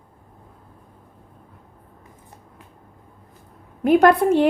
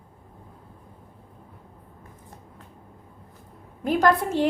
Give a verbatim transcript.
me person A